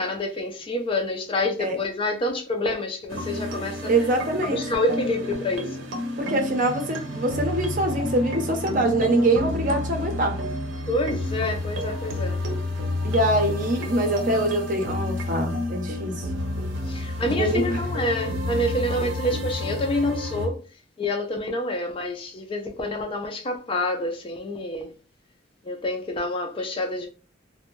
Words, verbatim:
na defensiva nos traz depois é. ai, tantos problemas que você já começa Exatamente. a buscar o equilíbrio para isso. Porque afinal você, você não vive sozinho, você vive em sociedade, né? Ninguém é obrigado a te aguentar. Pois é, pois é, pois é. E aí, mas até hoje eu tenho, oh, tá, é difícil. A minha filha não é, a minha filha não é de respostinha, eu também não sou, e ela também não é, mas de vez em quando ela dá uma escapada, assim, e eu tenho que dar uma puxada de